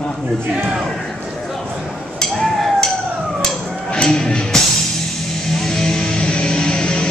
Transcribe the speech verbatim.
嗯